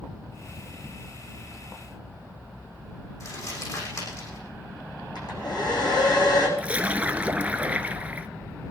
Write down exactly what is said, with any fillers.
(no speech)